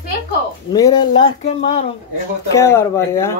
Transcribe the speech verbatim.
Seco. Miren las quemaron. Qué barbaridad.